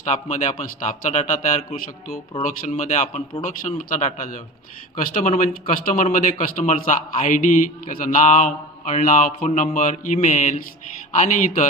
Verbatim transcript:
स्टाफमध्ये आपण स्टाफचा डाटा तयार करू शकतो, प्रोडक्शनमध्ये आपण प्रोडक्शनचा डाटा जाऊ, कस्टमर म्हणजे कस्टमरमध्ये कस्टमरचा आय डी, त्याचं नाव, आडनाव, फोन नंबर, ईमेल्स आणि इतर